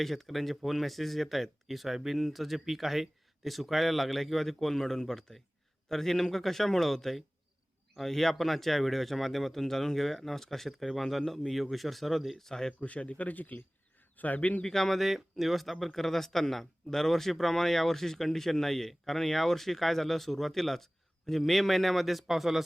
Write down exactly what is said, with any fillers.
शेतकऱ्यांचे phone message येत आहेत की सोयाबीनचं जे पीक आहे ते सुकायला लागलं आहे किंवा ते कोलमडून पडतं आहे, तर हे नेमकं कशामुळे होतं आहे हे आपण आजच्या व्हिडिओच्या माध्यमातून जाणून घेऊया. नमस्कार शेतकरी बांधवांनो, मी योगेश्वर सरोदे, सहाय्यक कृषी अधिकारी चिखली. सोयाबीन पिकामध्ये व्यवस्थापन करत असताना दरवर्षीप्रमाणे यावर्षी कंडिशन नाही आहे. कारण यावर्षी काय झालं, सुरुवातीलाच म्हणजे मे महिन्यामध्येच पावसाला